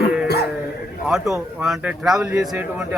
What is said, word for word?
auto అంటే travel చేసేటువంటి